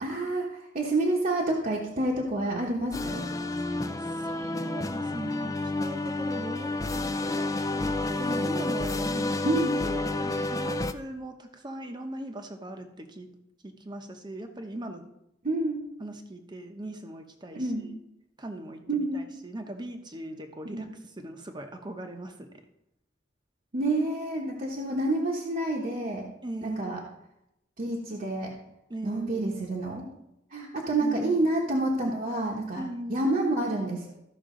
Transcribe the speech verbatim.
ああ、え、すみれさんはどっか行きたいとこはあります？そうですね。行きたいところ、ヨーロッパは、インドも私も行きたいし、フランスもたくさんいろんないい場所があるって聞聞きましたし、やっぱり今のうん、話聞いて、ニースも行きたいうん、し、カンヌも行ってみたうん。いし、なんかビーチでこうリラックスするのすごい憧れますね。ねえ、私も何もしないで、なんえか、ビーチでー、えのんびりー、するの。あとなんかいいなと思ったのは、なんかうん、山もあるんです